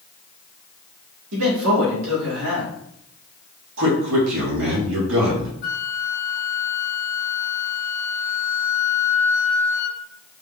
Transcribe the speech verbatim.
He bent forward and took her hand. Quick, quick, young man, your gun.